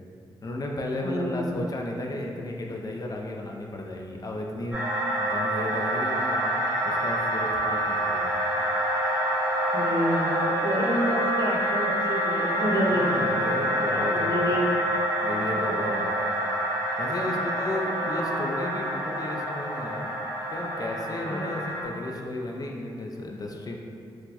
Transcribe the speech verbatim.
उन्होंने पहले मतलब ना हम्म। सोचा नहीं था कि इतनी हिट हो जाएगी और आगे बनानी पड़ जाएगी, अब इतनी बन गई बन गई है कि उसका फोर्थ पार्ट निकालना है। हम्म, वही मतलब उसके एफर्ट्स ही थे मुझे भी हाँ लगता है। ये बहुत तो ये भी ये भी एक प्रॉब्लम है। वैसे इसमें तो मतलब स्टोरी भी बहुत ही स्ट्रॉन्ग है, क्या कैसे इन्होंने ऐसी तगड़ी स्टोरी बनी इंडियन इंडस्ट्री।